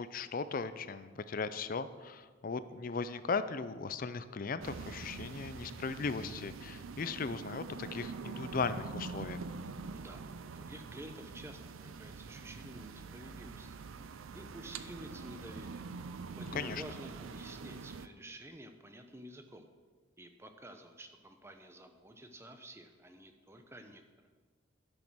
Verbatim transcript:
хоть что-то, чем потерять все. Вот не возникает ли у остальных клиентов ощущение несправедливости, если узнают о таких индивидуальных условиях? Да, у других клиентов часто появляется ощущение несправедливости и усиливается недоверие. Поэтому Конечно. важно объяснять свои решения понятным языком и показывать, что компания заботится о всех, а не только о некоторых.